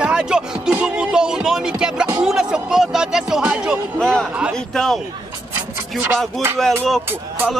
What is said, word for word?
rádio, tudo mudou o nome, quebra una, seu porto até seu rádio. Ah, então, que o bagulho é louco, falou.